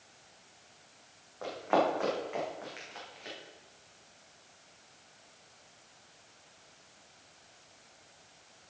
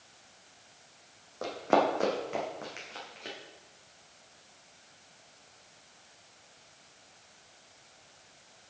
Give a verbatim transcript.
(no speech)